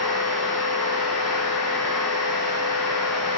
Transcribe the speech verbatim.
(no speech)